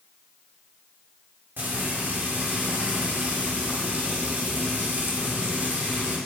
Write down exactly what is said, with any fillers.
(no speech)